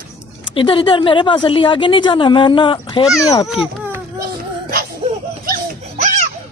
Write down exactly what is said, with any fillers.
इधर इधर मेरे पास अली, आगे नहीं जाना, मैं ना खैर नहीं आपकी।